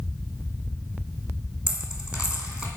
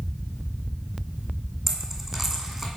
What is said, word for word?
(no speech)